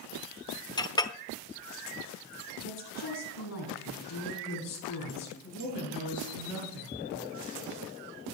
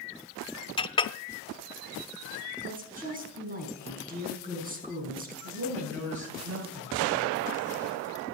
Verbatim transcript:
It's just like the dear good stewards. They knows nothing.